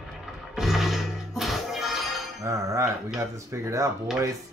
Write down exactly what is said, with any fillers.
Alright, we got this figured out, boys.